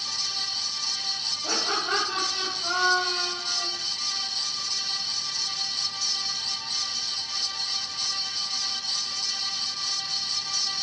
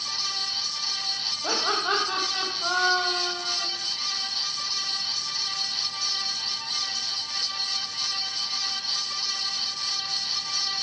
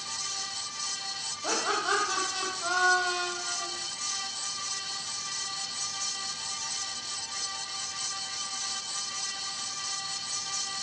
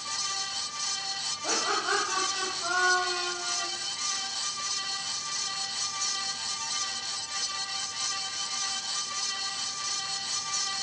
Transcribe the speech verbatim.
(no speech)